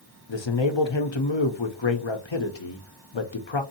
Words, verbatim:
This enabled him to move with great rapidity, but depri-